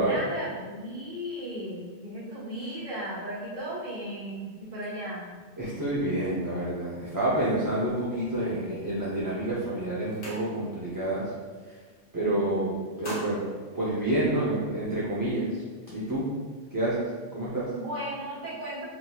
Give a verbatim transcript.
Hola David, ¿qué es de tu vida? Por aquí todo bien y por allá. Estoy bien, la verdad. Estaba pensando un poquito en, en- en las dinámicas familiares un poco complicadas, pero, pero, pero, pues bien, ¿no? En- entre comillas. ¿Y tú? ¿Qué haces? ¿Cómo estás? Bueno, te cuento